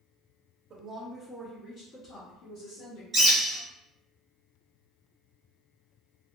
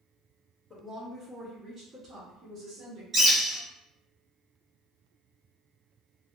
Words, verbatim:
But long before he reached the top, he was ascending.